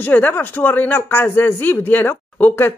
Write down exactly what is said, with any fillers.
جهدها باش تورينا القزازيب ديالها وكت